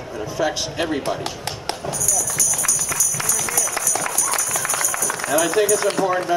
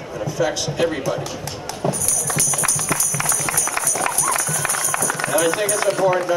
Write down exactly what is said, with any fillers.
It affects everybody. And I think it's important